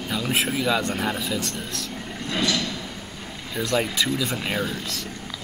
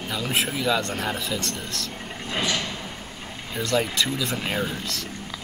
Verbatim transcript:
Now I'm going to show you guys on how to fix this. There's like two different errors.